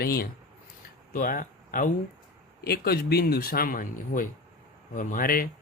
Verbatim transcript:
અહીંયા તો આ આવું એક જ બિંદુ સામાન્ય હોય. હવે મારે